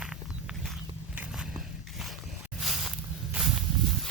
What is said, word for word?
(no speech)